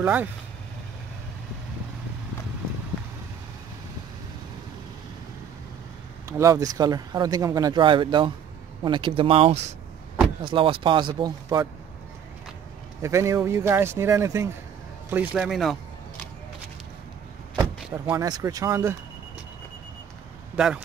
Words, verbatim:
life. I love this color. I don't think I'm gonna drive it though. I want to keep the mouse as low as possible, but if any of you guys need anything, please let me know. That Juan Eskrich Honda, that